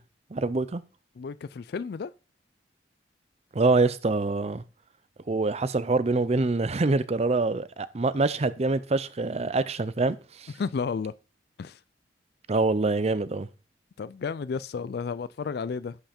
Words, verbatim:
عارف بويكا؟ بويكا في الفيلم ده؟ اه يا اسطى. وحصل حوار بينه وبين امير كرارة، م- مشهد جامد فشخ، اكشن فاهم. لا والله. اه والله جامد اوي. طب جامد يس والله، هبقى اتفرج عليه ده.